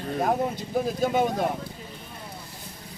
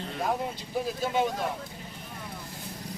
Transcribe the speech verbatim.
ಯಾವ್ದೋ ಒಂದು ಚಿಕ್ಕದೊಂದು ಎತ್ಕೊಂಬ ಒಂದು